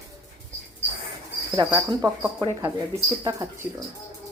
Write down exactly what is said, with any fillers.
দেখো এখন পক পক করে খাবে, আর বিস্কুটটা খাচ্ছিল না।